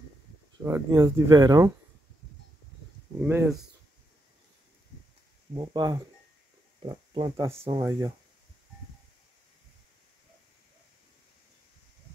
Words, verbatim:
Geladinhas de verão mesmo. Bom para plantação aí, ó.